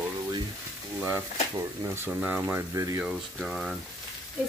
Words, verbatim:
Totally left for no, so now my video's gone.